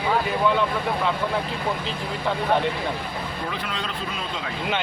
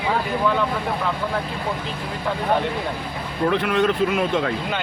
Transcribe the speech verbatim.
देवाला आपलं प्रार्थना की कोणती जीवितहानी झालेली नाही. प्रोडक्शन वगैरे सुरू नव्हतं काही नाही.